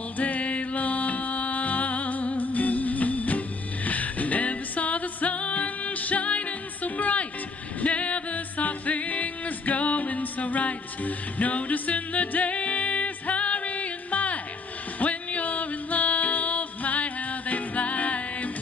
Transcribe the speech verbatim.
all day long. Never saw the sun shining so bright, never saw things going so right. Noticing the days hurrying by, when you're in love, my how they fly.